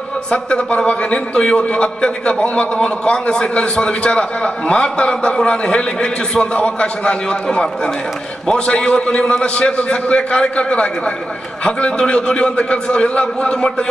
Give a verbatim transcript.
ಸತ್ಯದ ಪರವಾಗಿ ನಿಂತು ಇವತ್ತು ಅತ್ಯಧಿಕ ಬಹುಮತವನ್ನು ಕಾಂಗ್ರೆಸ್ ಕಲಿಸುವ ವಿಚಾರ ಮಾಡ್ತಾರಂತ ಕೂಡ ನಾನು ಹೇಳಿಕ್ಕೆ ಇಚ್ಛಿಸುವಂತ ಅವಕಾಶ ನಾನು ಇವತ್ತು ಮಾಡ್ತೇನೆ. ಬಹುಶಃ ಇವತ್ತು ನೀವು ನನ್ನ ಕ್ಷೇತ್ರದ ಸಕ್ರಿಯ ಕಾರ್ಯಕರ್ತರಾಗಿದ್ದಾರೆ. ಹಗಲಿ ದುಡಿಯೋ ದುಡಿಯುವಂತ ಕೆಲಸ ಎಲ್ಲ ಬೂತ್ ಮಟ್ಟ